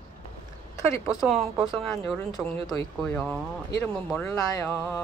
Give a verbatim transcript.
털이 뽀송뽀송한 요런 종류도 있고요. 이름은 몰라요.